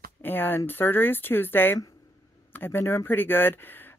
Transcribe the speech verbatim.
And surgery is Tuesday. I've been doing pretty good.